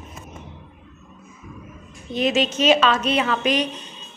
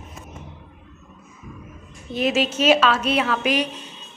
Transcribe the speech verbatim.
ये देखिए आगे यहाँ पे